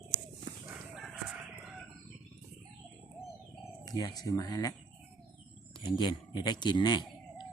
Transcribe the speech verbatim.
แยกซื้อมาให้แล้วเย็นๆเดี๋ยวได้กินแน่